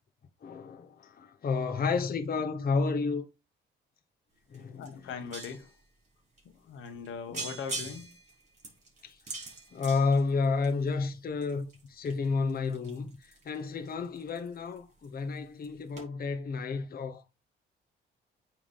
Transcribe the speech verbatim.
Uh, hi Srikanth, how are you? I'm fine, buddy. And uh, what are you doing? Uh, yeah, I'm just uh, sitting on my room. And Srikanth, even now, when I think about that night of